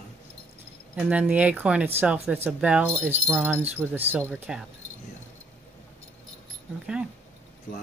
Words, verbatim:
And then the acorn itself, that's a bell, is bronze with a silver cap. Yeah. Okay.